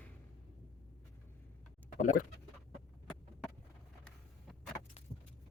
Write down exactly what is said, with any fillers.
好了。